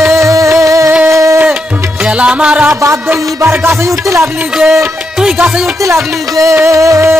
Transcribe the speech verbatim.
খেলা মারা বাদ দই এবার গাছে উঠতে লাগলি যে, তুই গাছে উঠতে লাগলি যে।